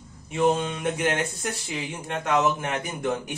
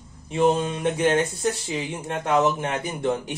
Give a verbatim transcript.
yung nagre-resist sa shear, yung tinatawag natin doon is